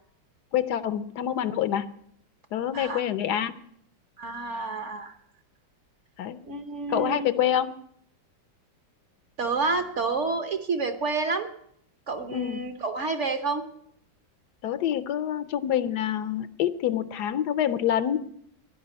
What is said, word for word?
Quê chồng Tham Mông Hà Nội mà. Tớ về quê ở Nghệ An. À, Đấy. Cậu hay ừm, về quê không? tớ á, tớ ít khi về quê lắm. Cậu Ừ. ừm, cậu có hay về không? Tớ thì cứ trung bình là ít thì một tháng tớ về một lần.